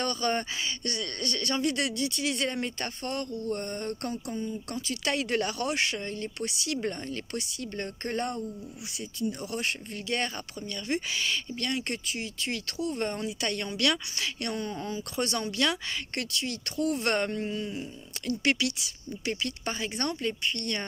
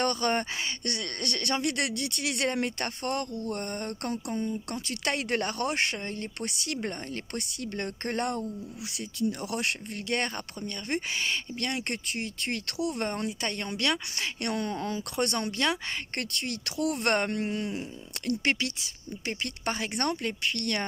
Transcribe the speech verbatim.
Alors, euh, j'ai envie d'utiliser la métaphore où euh, quand, quand, quand tu tailles de la roche, il est possible, il est possible que là où c'est une roche vulgaire à première vue, eh bien que tu, tu y trouves, en y taillant bien et en, en creusant bien, que tu y trouves euh, une pépite, une pépite par exemple, et puis euh,